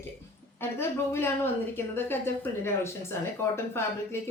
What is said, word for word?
അടുത്തത് ബ്ലൂവിലാണ് വന്നിരിക്കുന്നത്. കജ printed collections ആണ്. കോട്ടൺ ഫാബ്രിക്കിലേക്ക്